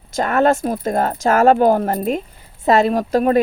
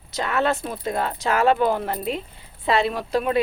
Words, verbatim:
చాలా స్మూత్గా చాలా బాగుందండి. శారీ మొత్తం కూడా